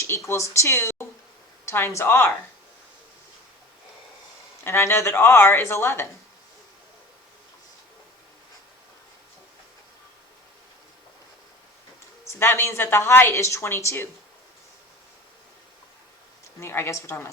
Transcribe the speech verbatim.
equals two times r. And I know that r is eleven. So that means that the height is twenty-two. I guess we're talking about